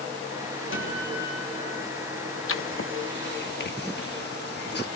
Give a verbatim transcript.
(no speech)